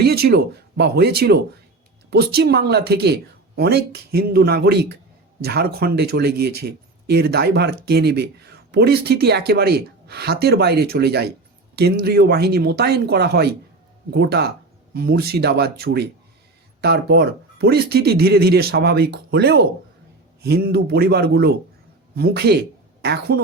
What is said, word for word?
হয়েছিল বা হয়েছিল পশ্চিমবাংলা থেকে অনেক হিন্দু নাগরিক ঝাড়খণ্ডে চলে গিয়েছে। এর দায়ভার কে নেবে? পরিস্থিতি একেবারে হাতের বাইরে চলে যায়। কেন্দ্রীয় বাহিনী মোতায়েন করা হয় গোটা মুর্শিদাবাদ জুড়ে। তারপর পরিস্থিতি ধীরে ধীরে স্বাভাবিক হলেও হিন্দু পরিবারগুলো মুখে এখনও